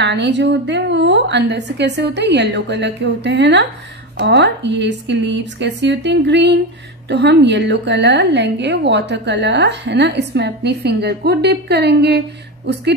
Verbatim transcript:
दाने जो होते हैं वो अंदर से कैसे होते हैं, येलो कलर के होते हैं ना, और ये इसकी लीव्स कैसी होती हैं, ग्रीन। तो हम येलो कलर लेंगे, वाटर कलर है ना, इसमें अपनी फिंगर को डिप करेंगे, उसके